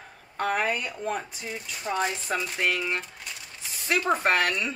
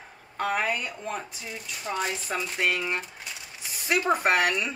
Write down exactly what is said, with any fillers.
I want to try something super fun.